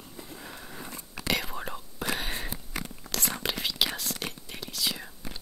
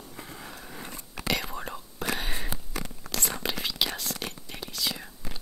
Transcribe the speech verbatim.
Et voilà, simple, efficace et délicieux.